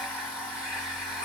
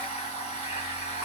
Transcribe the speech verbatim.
(no speech)